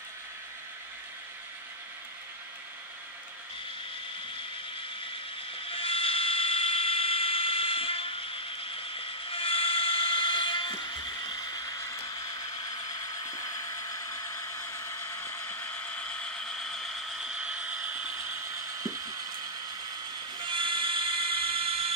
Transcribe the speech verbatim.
(no speech)